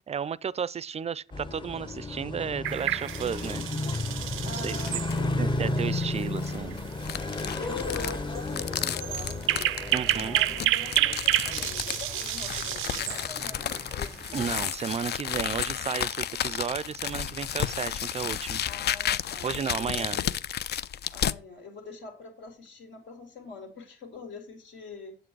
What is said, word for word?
É uma que eu tô assistindo, acho que tá todo mundo assistindo, é The Last of Us, né? Não sei se é teu estilo, assim. Uhum. Não, semana que vem. Hoje sai o sexto episódio e semana que vem sai o sétimo, que é o último. Hoje não, amanhã. Amanhã. Eu vou deixar pra, pra assistir na próxima semana, porque eu gosto de assistir